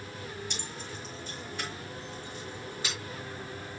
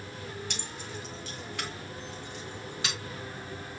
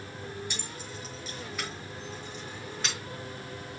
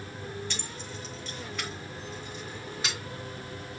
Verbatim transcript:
(no speech)